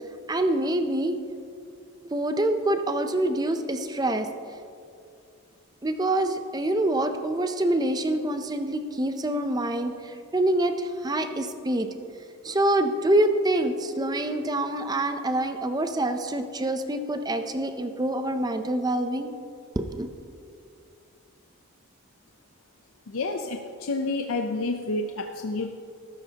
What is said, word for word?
And maybe boredom could also reduce stress because you know what, overstimulation constantly keeps our mind running at high speed. So do you think slowing down and allowing ourselves to just be could actually improve our mental well-being? Yes, actually, I believe it absolutely.